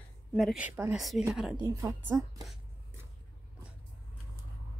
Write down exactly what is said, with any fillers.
مركش بالها سويلة عرقدين فاتزة